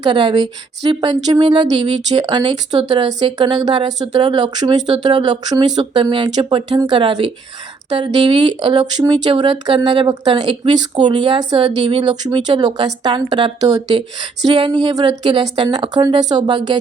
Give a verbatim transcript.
करावे. श्रीपंचमीला देवीचे अनेक स्तोत्र असे कनकधारा स्तोत्र, लक्ष्मी स्तोत्र, लक्ष्मी सुक्तम यांचे पठण करावे. तर देवी लक्ष्मीचे व्रत करणाऱ्या भक्तांना एकवीस कुल यासह देवी लक्ष्मीच्या लोकात स्थान प्राप्त होते. स्त्रियांनी हे व्रत केल्यास त्यांना अखंड सौभाग्याची